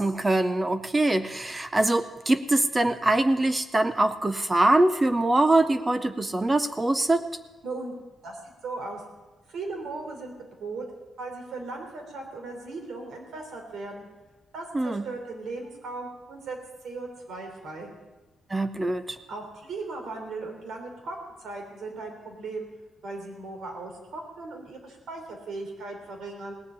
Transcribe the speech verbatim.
können. Okay. Also, gibt es denn eigentlich dann auch Gefahren für Moore, die heute besonders groß sind? Nun, das sieht so aus. Viele Moore sind bedroht, weil sie für Landwirtschaft oder Siedlung entwässert werden. Das Hm. zerstört den Lebensraum und setzt C O zwei frei. Ja, blöd. Auch Klimawandel und lange Trockenzeiten sind ein Problem, weil sie Moore austrocknen und ihre Speicherfähigkeit verringern.